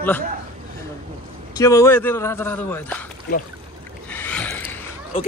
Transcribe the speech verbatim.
ल के भयो यति रातो रातो भयो त ल ओके